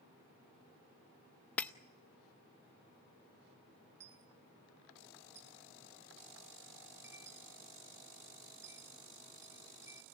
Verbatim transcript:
(no speech)